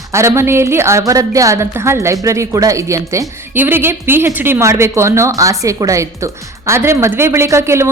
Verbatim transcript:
ಅರಮನೆಯಲ್ಲಿ ಅವರದ್ದೇ ಆದಂತಹ ಲೈಬ್ರರಿ ಕೂಡ ಇದೆಯಂತೆ. ಇವರಿಗೆ ಪಿ ಎಚ್ ಡಿ ಮಾಡಬೇಕು ಅನ್ನೋ ಆಸೆ ಕೂಡ ಇತ್ತು. ಆದರೆ ಮದುವೆ ಬಳಿಕ ಕೆಲವು